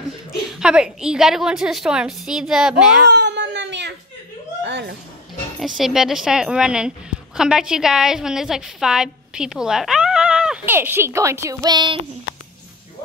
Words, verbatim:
Hubbard, you gotta go into the storm. See the map? Oh, mamma mia. Oh, no. So you better start running. We'll come back to you guys when there's like five people left. Ah! Is she going to win?